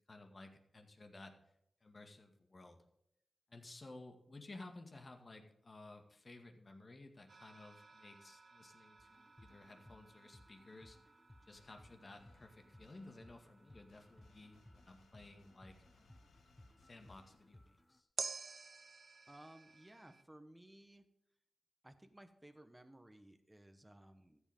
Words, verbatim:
kind of like enter that immersive world. And so, would you happen to have like a favorite memory that kind of makes listening to either headphones or speakers just capture that perfect feeling? Because I know for me, it would definitely be when I'm playing like sandbox video games. Um, yeah, for me, I think my favorite memory is um,